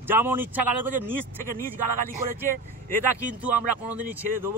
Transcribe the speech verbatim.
যেমন ইচ্ছা গালাগালি করেছে, নিজ থেকে নিজ গালাগালি করেছে, এটা কিন্তু আমরা কোনোদিনই ছেড়ে দেবো